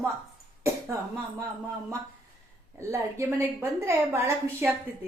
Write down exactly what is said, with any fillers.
ಅಮ್ಮ ಅಮ್ಮ ಅಮ್ಮ ಅಮ್ಮ ಅಮ್ಮ ಎಲ್ಲ ಅಡುಗೆ ಮನೆಗೆ ಬಂದರೆ ಭಾಳ ಖುಷಿ ಆಗ್ತೈತಿ.